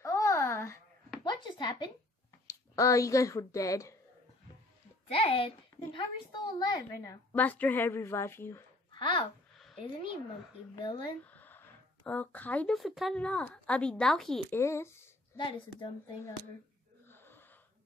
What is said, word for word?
Oh, what just happened? Uh, you guys were dead. Dead? Then how are we still alive right now? Master Head revived you. How? Isn't he a monkey villain? Uh, kind of and kind of not. I mean, now he is. That is a dumb thing ever.